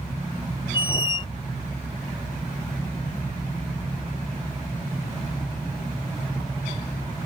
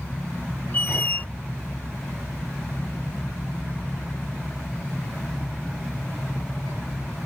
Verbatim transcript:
(no speech)